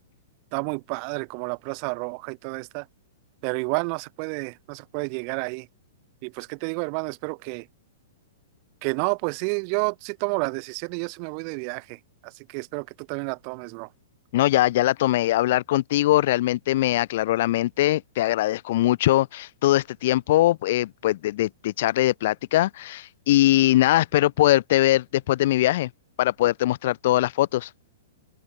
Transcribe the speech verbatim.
Está muy padre, como la Plaza Roja y toda esta, pero igual no se puede, no se puede llegar ahí. Y pues, ¿qué te digo, hermano? Espero que, que no, pues sí, yo sí tomo la decisión y yo sí me voy de viaje. Así que espero que tú también la tomes, bro. No, ya, ya la tomé. Hablar contigo realmente me aclaró la mente. Te agradezco mucho todo este tiempo, eh, pues, de, de, de charla y de plática. Y nada, espero poderte ver después de mi viaje para poderte mostrar todas las fotos.